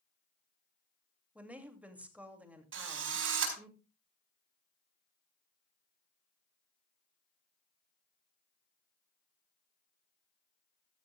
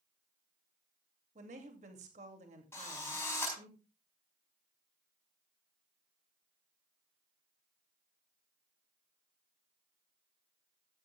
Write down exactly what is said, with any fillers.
When they have been scalding an hour, you